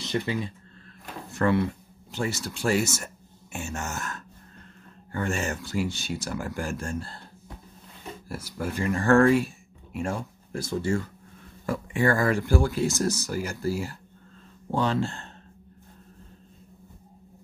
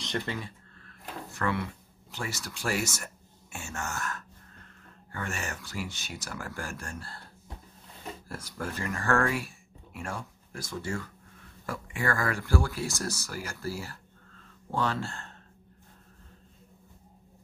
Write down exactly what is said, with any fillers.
shipping from place to place, and uh, I'd rather have clean sheets on my bed than this. But if you're in a hurry, you know, this will do. Oh, here are the pillowcases. So you got the one,